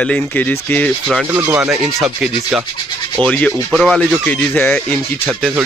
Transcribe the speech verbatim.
पहले इन केजेस के फ्रंट लगवाना है इन सब केजेस का, और ये ऊपर वाले जो केजेस हैं इनकी छतें थोड़ी